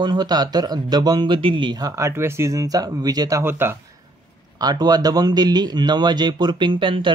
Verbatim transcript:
कोण होता तर दबंग दिल्ली हा आठव्या सीझनचा विजेता होता. आठवा दबंग दिल्ली, नववा जयपूर पिंक पॅन्थर